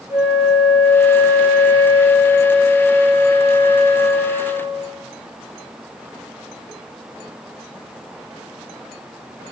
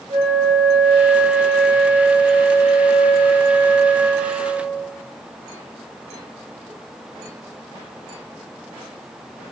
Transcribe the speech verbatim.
(no speech)